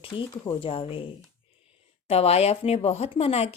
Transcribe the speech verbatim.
ठीक हो जावे। तवायफ ने बहुत मना